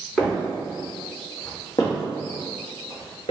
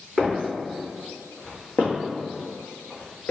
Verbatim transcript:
(no speech)